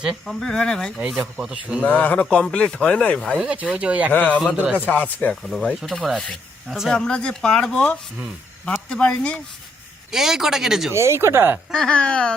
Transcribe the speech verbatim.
Complete হয় না ভাই, এই দেখো কত সুন্দর। না এখনো কমপ্লিট হয় নাই ভাই, ঠিক আছে ওই যে ওই একটা আমাদের কাছে আছে এখনো ভাই, ছোট পড়া আছে। তবে আমরা যে পারবো ভাবতে পারিনি। এই কটা কেটেছো? এই কটা